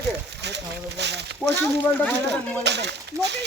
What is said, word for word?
মোবাইলটা